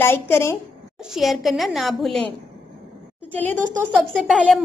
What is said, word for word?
Like करें, share करना ना भूलें। तो चलिए दोस्तों, सबसे पहले